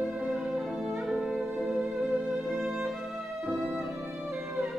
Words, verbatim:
(no speech)